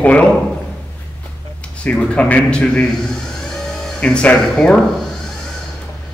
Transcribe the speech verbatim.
coil. So you would come into the inside of the core,